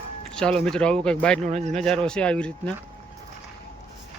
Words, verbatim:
ચાલો મિત્રો, આવું કંઈક બહારનો નજારો છે આવી રીતના.